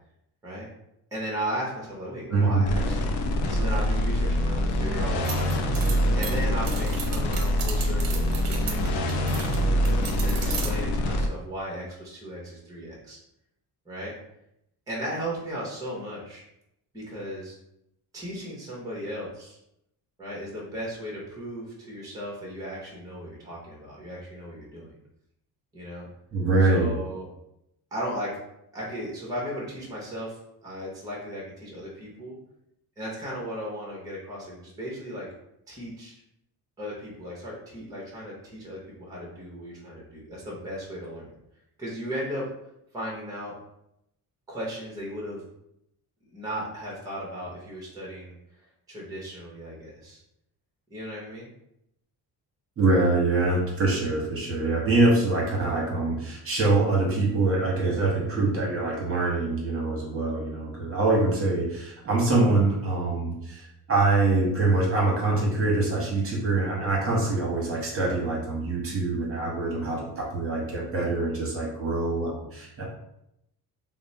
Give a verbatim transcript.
right? And then I'll ask myself, like, "Wait, why?" Mhm. So then I'll do research and then I'll figure out why. And then I'll maybe come around full circle and just think back and explaining to myself why X was two X is three X, right? And that helps me out so much because teaching somebody else, right, is the best way to prove to yourself that you actually know what you're talking about. You actually know what you're doing, you know? Right. So I don't like I could so if I'm able to teach myself, uh, it's likely that I can teach other people. And that's kind of what I want to get across. Like just basically like teach other people. Like start te- like trying to teach other people how to do what you're trying to do. That's the best way to learn. Because you end up finding out questions that you would have not have thought about if you were studying traditionally, I guess. You know what I mean? Yeah, yeah, for sure, for sure. Yeah, being able to like kind of like um show other people that like it's definitely proof that you're like learning, you know, as well, you know. Because I'll even say I'm someone um I pretty much I'm a content creator slash YouTuber, and I, and I constantly always like study like um YouTube and the algorithm how to properly like get better and just like grow. Um,